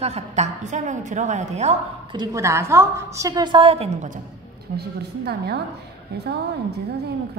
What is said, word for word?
같다. 이 설명이 들어가야 돼요. 그리고 나서 식을 써야 되는 거죠. 정식으로 쓴다면. 그래서 이제 선생님은